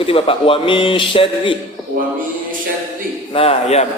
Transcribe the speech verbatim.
Ikuti Bapak. Wa min syarri. Wa min syarri. Nah, ya.